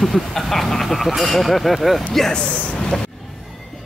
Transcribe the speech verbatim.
Yes!